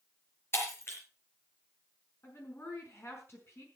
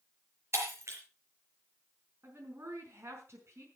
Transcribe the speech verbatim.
I've been worried half to peak